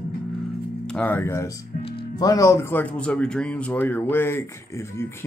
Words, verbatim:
Alright guys, find all the collectibles of your dreams while you're awake. If you